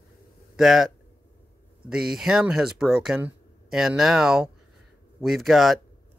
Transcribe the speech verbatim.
that the hem has broken, and now we've got